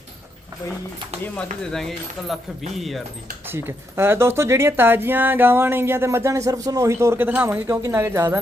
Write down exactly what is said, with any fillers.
ਬਈ ਇਹ ਮੱਝ ਦੇ ਦਾਂਗੇ ਇੱਕ ਲੱਖ ਵੀਹ ਹਜ਼ਾਰ ਦੀ। ਠੀਕ ਹੈ ਦੋਸਤੋ, ਜਿਹੜੀਆਂ ਤਾਜ਼ੀਆਂ ਗਾਵਾਂ ਨੇਗੀਆਂ ਤੇ ਮੱਝਾਂ ਨੇ ਸਿਰਫ ਤੁਹਾਨੂੰ ਉਹੀ ਤੋਰ ਕੇ ਦਿਖਾਵਾਂਗੇ ਕਿਉਂਕਿ ਨਗ ਜ਼ਿਆਦਾ